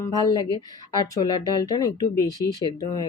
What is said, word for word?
ভাল লাগে। আর ছোলার ডালটা না একটু বেশিই সেদ্ধ হয়ে